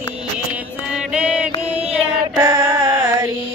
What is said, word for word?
चढ़ गया